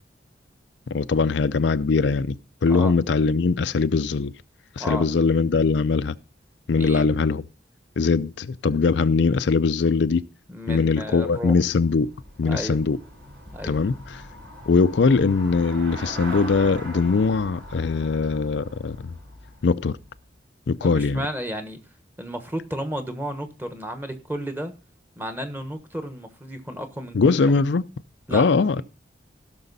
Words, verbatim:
وطبعا هي جماعة كبيرة يعني كلهم اه. متعلمين أساليب الظل. أساليب اه. الظل من ده اللي عملها؟ مين اللي مين؟ علمها لهم؟ زد. طب جابها منين أساليب الظل دي؟ من من القوة، من الروم. الصندوق، من ايوه. الصندوق. ايوه. تمام. ويقال إن اللي في الصندوق ده دموع آه نوكتورن. طب يقال يعني. اشمعنى يعني؟ المفروض طالما دموع نوكتورن عملت كل ده، معناه ان نوكتورن المفروض يكون اقوى من كل جزء ده. من الروح. لا. اه اه.